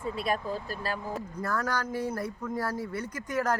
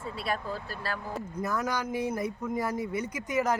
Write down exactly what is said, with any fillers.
కోరుతున్నాము. జ్ఞానాన్ని నైపుణ్యాన్ని వెలికి తీయడానికి